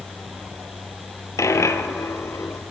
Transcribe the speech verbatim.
(no speech)